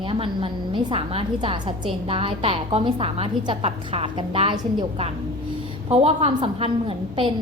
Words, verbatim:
นี้มันมันไม่สามารถที่จะชัดเจนได้แต่ก็ไม่สามารถที่จะตัดขาดกันได้เช่นเดียวกันเพราะว่าความสัมพันธ์เหมือนเป็น